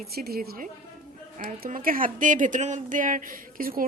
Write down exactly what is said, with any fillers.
ধীরে ধীরে। আর তোমাকে হাত দিয়ে ভেতরের মধ্যে আর কিছু